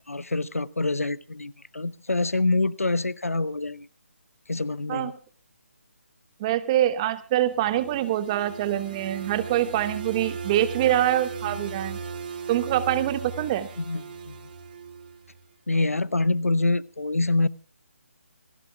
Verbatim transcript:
और फिर उसका आपको रिजल्ट भी नहीं मिल रहा, तो फिर ऐसे मूड तो ऐसे ही खराब हो जाएगा किसी बंदे का। हाँ, वैसे आजकल पानी पूरी बहुत ज्यादा चलन में है, हर कोई पानी पूरी बेच भी रहा है और खा भी रहा है। तुमको पानी पूरी पसंद है? हम्म, नहीं यार, पानी पूरी जो पूरी समय